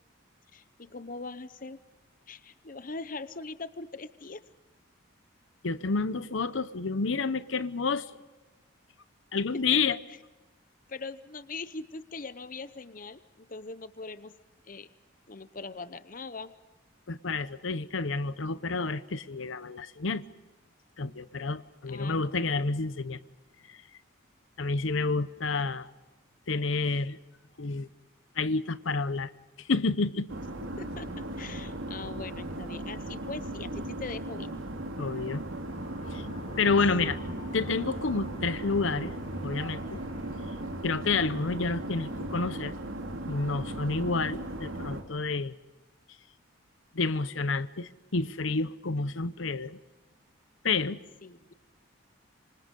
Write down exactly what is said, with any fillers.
¿Y cómo vas a hacer? ¿Me vas a dejar solita por tres días? Yo te mando fotos y yo, mírame qué hermoso. Algún día. Pero no me dijiste que ya no había señal, entonces no podremos, eh, no me podrás mandar nada. Pues para eso te dije que habían otros operadores que se llegaban la señal. Cambié operador. A mí ah. no me gusta quedarme sin señal. A mí sí me gusta tener rayitas para hablar. Ah, bueno, está bien. Así pues sí, así sí te dejo bien. Obvio. Pero bueno, mira, te tengo como tres lugares, obviamente. Creo que algunos ya los tienes que conocer. No son igual de pronto de, de emocionantes y fríos como San Pedro. Pero sí.